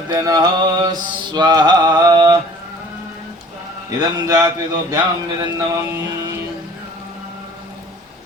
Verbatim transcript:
स्वाहा इदं जात्विदोभ्यां विदन्नमम्